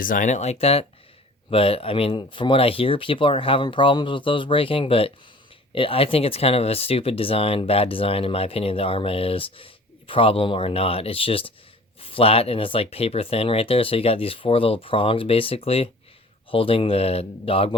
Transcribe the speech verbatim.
design it like that. But, I mean, from what I hear, people aren't having problems with those breaking, but it, I think it's kind of a stupid design, bad design, in my opinion, the Arrma is, problem or not. It's just flat, and it's like paper thin right there, so you got these four little prongs, basically, holding the dog bone.